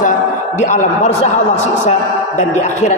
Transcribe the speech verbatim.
di alam barzakh Allah siksa, dan di akhirat